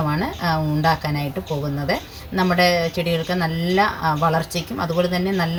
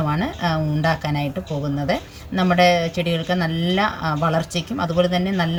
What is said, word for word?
ാണ് ഉണ്ടാക്കാനായിട്ട് പോകുന്നത്. നമ്മുടെ ചെടികൾക്ക് നല്ല വളർച്ചയ്ക്കും അതുപോലെ തന്നെ നല്ല